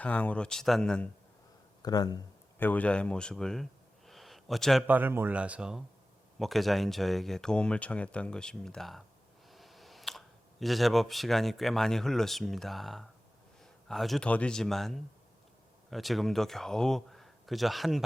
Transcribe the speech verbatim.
상황으로 치닫는 그런 배우자의 모습을 어찌할 바를 몰라서 목회자인 저에게 도움을 청했던 것입니다. 이제 제법 시간이 꽤 많이 흘렀습니다. 아주 더디지만 지금도 겨우 그저 한